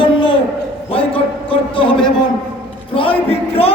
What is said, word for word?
boycott করতে হবে এবং ক্রয় বিক্রয়